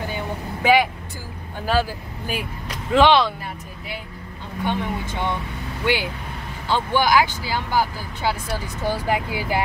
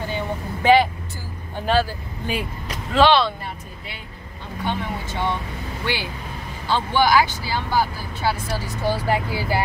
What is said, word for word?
And welcome back to another lit vlog. Now today I'm coming with y'all with uh, well actually I'm about to try to sell these clothes back here that